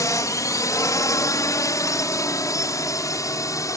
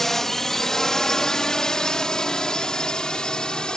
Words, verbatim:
(no speech)